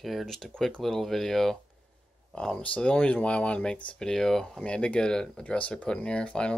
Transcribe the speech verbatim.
Here, just a quick little video. Um, so the only reason why I wanted to make this video, I mean, I did get a, a dresser put in here finally.